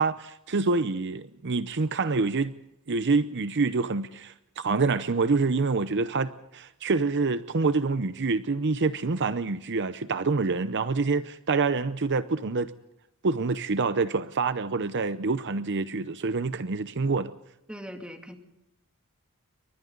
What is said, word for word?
之所以你听看的有些有些语句就很好像在哪儿听过，就是因为我觉得他确实是通过这种语句，这一些平凡的语句啊，去打动了人，然后这些大家人就在不同的不同的渠道在转发着或者在流传着这些句子，所以说你肯定是听过的。对对对，肯